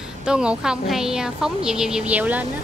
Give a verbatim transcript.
Tô Ngộ Không hay phóng dịu dịu dịu dịu lên đó.